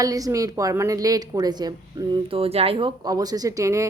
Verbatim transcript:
চল্লিশ মিনিট পর মানে লেট করেছে। তো যাই হোক অবশেষে ট্রেনে